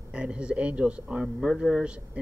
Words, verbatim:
and his angels are murderers